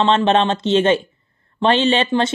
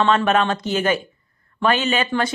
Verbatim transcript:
सामान बरामद किए गए। वहीं लेथ मशीन